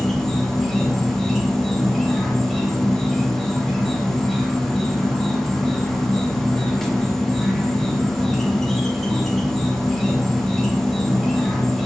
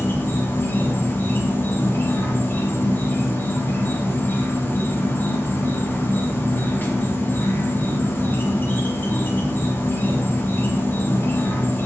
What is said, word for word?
(no speech)